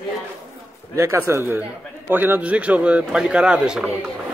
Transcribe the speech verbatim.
Για κάτσε να τους δείξω παλικαράδες εδώ.